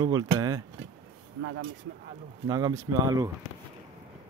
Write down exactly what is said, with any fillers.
बोलता है नागाम इसमें आलू नागाम इसमें आलू